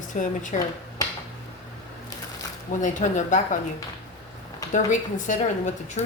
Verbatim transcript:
to immature when they turn their back on you. They're reconsidering what the truth